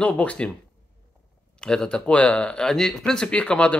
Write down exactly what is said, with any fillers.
Ну, бог с ним. Это такое... Они, в принципе, их команда